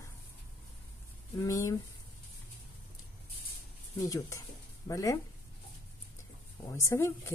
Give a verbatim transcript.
mi mi yute, ¿vale? Hoy se ven que